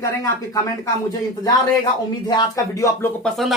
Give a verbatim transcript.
करेंगे, आपके कमेंट का मुझे इंतजार रहेगा। उम्मीद है आज का वीडियो आप लोग को पसंद